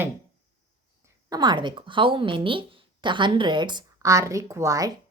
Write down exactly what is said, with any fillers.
ನಾವು ಮಾಡಬೇಕು. How many hundreds R required